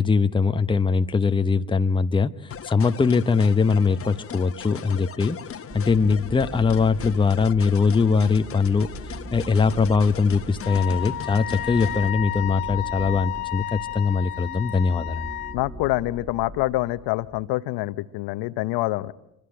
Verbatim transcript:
జీవితము అంటే మన ఇంట్లో జరిగే జీవితాన్ని మధ్య సమతుల్యత అనేది మనం ఏర్పరచుకోవచ్చు అని చెప్పి అంటే నిద్ర అలవాట్ల ద్వారా మీ రోజువారీ పనులు ఎ ఎలా ప్రభావితం చూపిస్తాయి అనేది చాలా చక్కగా చెప్పారండి. మీతో మాట్లాడి చాలా బాగా అనిపించింది. ఖచ్చితంగా మళ్ళీ కలుద్దాం. ధన్యవాదాలండి. నాకు కూడా అండి మీతో మాట్లాడడం అనేది చాలా సంతోషంగా అనిపించిందండి. ధన్యవాదములు.